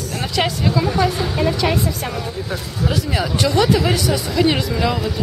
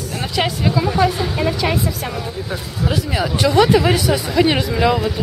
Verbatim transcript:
Ти навчаєшся в якому класі? Я навчаюся в сьомому. Розуміло. Чого ти вирішила сьогодні розмальовувати